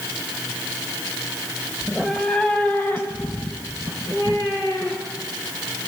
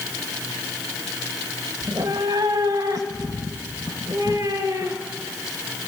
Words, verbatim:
(no speech)